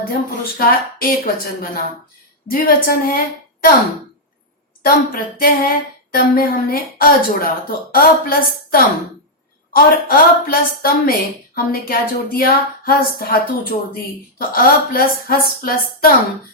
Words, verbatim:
मध्यम पुरुष का एक वचन बना। द्विवचन है तम, तम प्रत्यय है, तम में हमने अ जोड़ा तो अ प्लस तम, और अ प्लस तम में हमने क्या जोड़ दिया, हस धातु जोड़ दी, तो अ प्लस हस प्लस तम